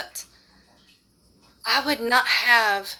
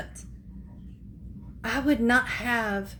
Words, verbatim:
I would not have